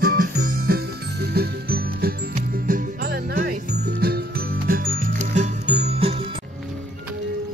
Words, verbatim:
Ale nice.